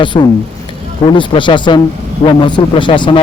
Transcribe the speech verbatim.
असून पोलीस प्रशासन व महसूल प्रशासना